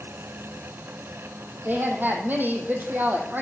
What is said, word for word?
They had had many vitriolic